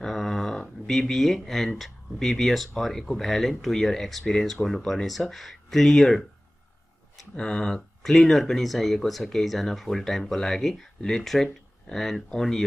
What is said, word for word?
BBA end BBS और equivalent two year experience गर्नुपर्ने छ। क्लियर क्लिनर पनि चाहिएको छ केहीजना फुल टाइमको लागि, लिटरेट एन्ड अन